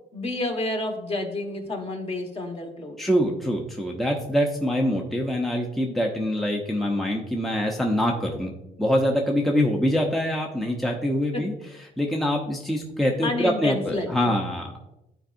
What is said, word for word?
be aware of judging someone based on their clothes. True, true, true. That's that's my motive and I will keep that in like in my mind कि मैं ऐसा ना करूँ। बहुत ज़्यादा कभी-कभी हो भी जाता है आप नहीं चाहते हुए भी, लेकिन आप इस चीज़ को कहते हो फिर अपने ऊपर। Unintentionally. हाँ,